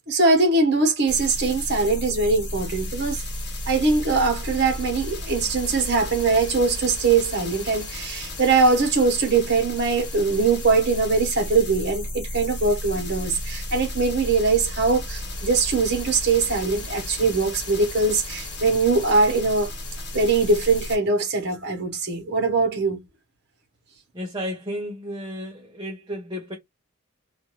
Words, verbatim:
So I think in those cases staying silent is very important, because I think uh, after that many instances happened where I chose to stay silent, and where I also chose to defend my uh, viewpoint in a very subtle way, and it kind of worked wonders. And it made me realize how just choosing to stay silent actually works miracles when you are in a very different kind of setup, I would say. What about you? Yes, I think uh, it depends.